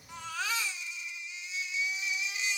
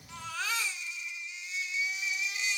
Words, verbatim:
(no speech)